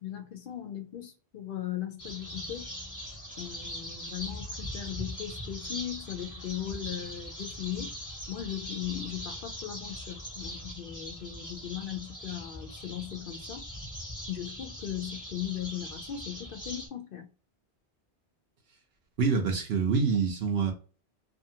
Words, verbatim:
J'ai l'impression on est plus pour, heu, la stabilité. On vraiment on préfère des postes fixes avec des rôles, heu, définis. Moi je je je pars pas pour l'aventure, donc j'ai j'ai j'ai du mal un petit peu à se lancer comme ça. Je trouve que cette nouvelle génération, c'est tout à fait le contraire. Oui, bah, parce que oui, ils sont, heu